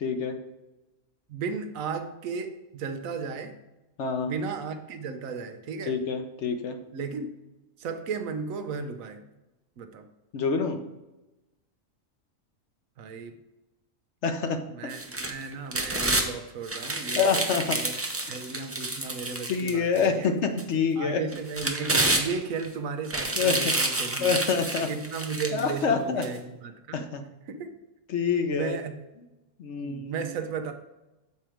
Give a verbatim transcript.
ठीक है। बिन आग के जलता जाए, हाँ। बिना आग के जलता जाए, ठीक है। ठीक है। ठीक है। लेकिन सबके मन को वह लुभाए। बताओ। जुगनू। भाई मैं मैं ना मैं ये जॉब छोड़ रहा हूँ। ये ये पहेलियाँ पूछना मेरे बस की ठीक बात नहीं है। है ठीक है। आगे से मैं ये ये खेल तुम्हारे साथ खेलने की सोच रहा हूँ। इतना मुझे अंदेशा हो गया है इस बात का। ठीक है। मैं हम्म। मैं सच बता,